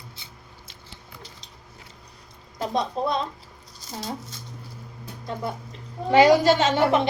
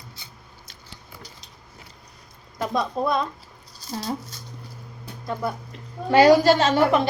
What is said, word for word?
Taba ko ah. Ha? Taba. Mayroon dyan ano, pang